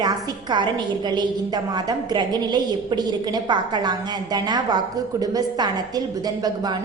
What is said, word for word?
ராசிக்கார நேயர்களே, இந்த மாதம் கிரகநிலை எப்படி இருக்குன்னு பார்க்கலாங்க. தன வாக்கு குடும்பஸ்தானத்தில் புதன் பகவான்